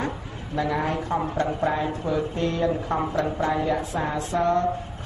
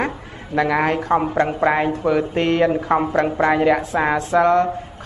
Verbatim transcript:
nàng ai không prang prai phơi tiền không prang prai rạ xa sơ